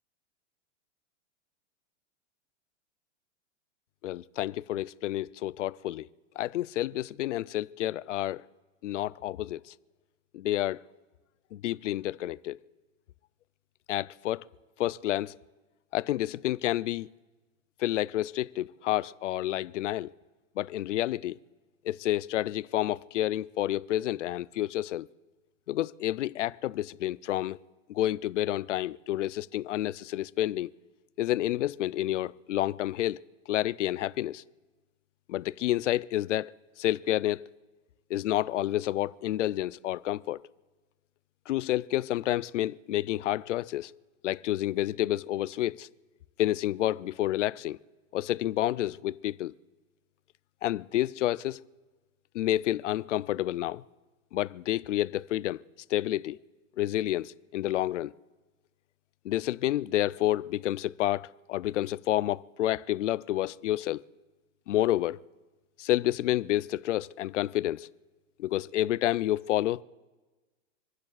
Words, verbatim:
Well, thank you for explaining it so thoughtfully. I think self discipline and self care are not opposites, they are deeply interconnected. At first, first glance, I think discipline can be feel like restrictive, harsh, or like denial. But in reality, it's a strategic form of caring for your present and future self. Because every act of discipline, from going to bed on time to resisting unnecessary spending, is an investment in your long term health, clarity, and happiness. But the key insight is that self care is not always about indulgence or comfort. True self care sometimes means making hard choices, like choosing vegetables over sweets, finishing work before relaxing, or setting boundaries with people. And these choices may feel uncomfortable now, but they create the freedom, stability, resilience in the long run. Discipline, therefore, becomes a part or becomes a form of proactive love towards yourself. Moreover, self discipline builds the trust and confidence because every time you follow